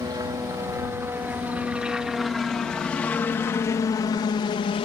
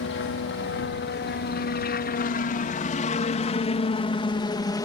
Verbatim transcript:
(no speech)